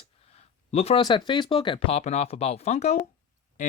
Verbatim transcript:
Look for us at Facebook at Popping Off About Funko.